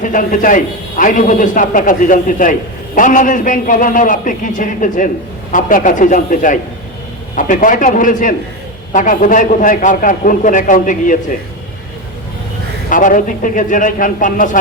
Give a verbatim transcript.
জানতে চাই, আইন উপদেষ্টা আপনার কাছে জানতে চাই, বাংলাদেশ ব্যাংক গভর্নর আপনি কি ছিড়িতেছেন আপনার কাছে জানতে চাই। আপনি কয়টা ধরেছেন, টাকা কোথায় কোথায় কার কার কোন কোন অ্যাকাউন্টে গিয়েছে। আবার ওদিক থেকে জেরাই খান পান্না